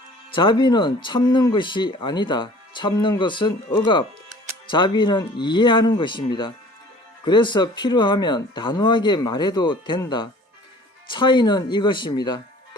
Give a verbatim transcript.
자비는 참는 것이 아니다. 참는 것은 억압, 자비는 이해하는 것입니다. 그래서 필요하면 단호하게 말해도 된다. 차이는 이것입니다.